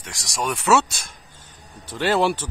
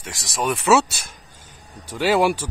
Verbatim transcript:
This is olive fruit, and today I want to